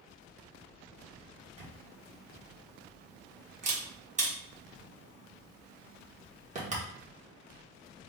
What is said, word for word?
(no speech)